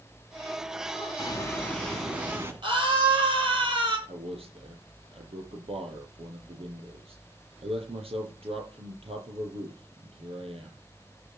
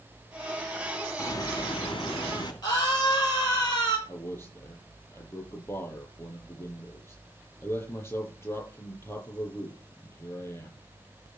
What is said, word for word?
I was there. I broke a bar of one of the windows. I let myself drop from the top of a roof, and here I am.